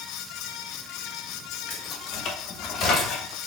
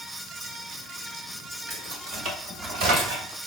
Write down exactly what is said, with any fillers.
(no speech)